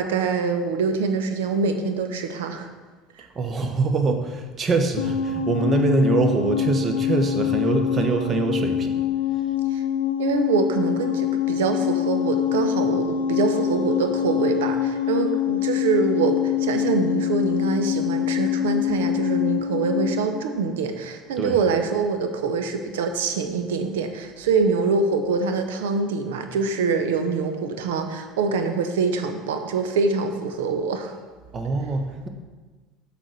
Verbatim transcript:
大概五六天的时间，我每天都吃它。哦，确实，我们那边的牛肉火锅确实确实很有很有很有水平。因为我可能更比较符合我刚好我比较符合我的口味吧。然后就是我像像您说，您刚才喜欢吃川菜呀，就是您口味会稍重一点。但对我来说，我的口味是比较浅一点点，所以牛肉火锅它的汤底嘛，就是有牛骨汤，我感觉会非常棒，就非常符合我。哦。